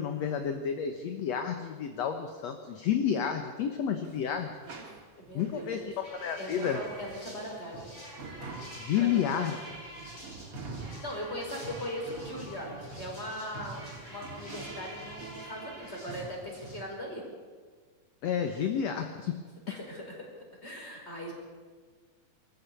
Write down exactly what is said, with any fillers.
O nome verdadeiro dele é Giliardi Vidal dos Santos. Giliardi? Quem chama Giliardi? Nunca ouvi esse nome na minha vida. Giliardi. Não, eu conheço, eu conheço o Giliardi, que é uma, uma universidade dos Estados Unidos. Agora deve ter se tirado daí. É, Giliardi.